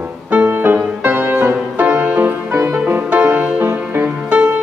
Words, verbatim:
(no speech)